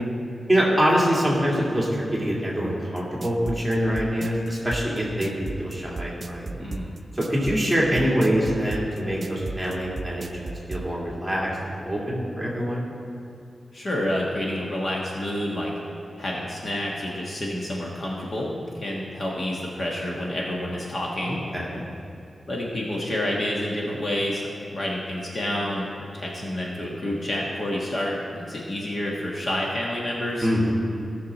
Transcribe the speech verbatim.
You know, honestly, sometimes it feels tricky to get everyone comfortable with sharing their ideas, especially if they do feel shy, right? So, could you share any ways then to make those family planning chats feel more relaxed and open for everyone? Sure, uh, creating a relaxed mood like having snacks or just sitting somewhere comfortable can help ease the pressure when everyone is talking. Okay. Letting people share ideas in different ways, like writing things down or texting them to a group chat before you start, makes it easier for shy family members. Hmm.